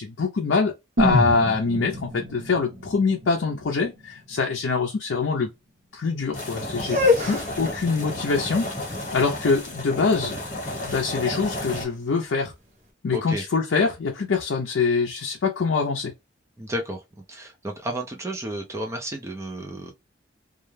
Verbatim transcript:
j'ai beaucoup de mal à m'y mettre, en fait. De faire le premier pas dans le projet, ça, j'ai l'impression que c'est vraiment le plus dur, quoi. J'ai plus aucune motivation, alors que de base, bah, c'est des choses que je veux faire. Mais quand il Ok, faut le faire, il n'y a plus personne. C'est, je sais pas comment avancer. d'accord. Donc avant toute chose, je te remercie de me